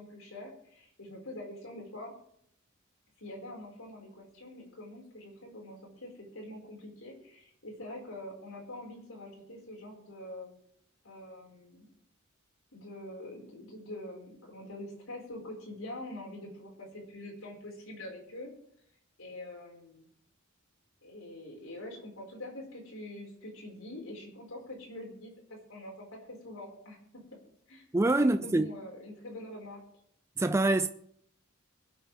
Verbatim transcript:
plus cher et je me pose la question des fois, s'il y avait un enfant dans l'équation, mais comment est-ce que je ferais pour m'en sortir? C'est tellement compliqué. Et c'est vrai qu'on n'a pas envie de se rajouter ce genre de, euh, de, de, de, comment dire, de stress au quotidien. On a envie de pouvoir passer le plus de temps possible avec eux. Et, euh, et, et ouais, je comprends tout à fait ce que, tu, ce que tu dis. Et je suis contente que tu me le dises parce qu'on n'entend pas très souvent. Ouais, ouais, non, C'est c'est- bon, euh, une très bonne remarque. ça paraît